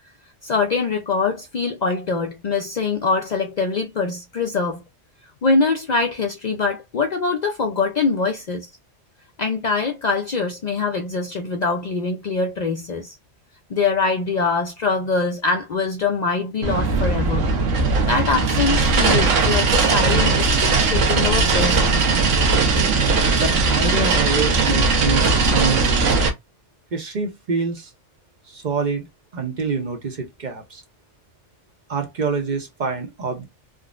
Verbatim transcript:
Certain records feel altered, missing, or selectively pers- preserved. Winners write history, but what about the forgotten voices? Entire cultures may have existed without leaving clear traces. Their ideas, struggles, and wisdom might be lost forever. That absence feels like a silent history shaping our present. That idea always makes me smile. History feels solid until you notice its gaps. Archaeologists find ob-